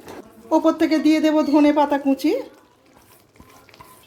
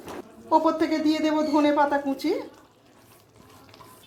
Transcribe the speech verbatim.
ওপর থেকে দিয়ে দেব ধনে পাতা কুচি।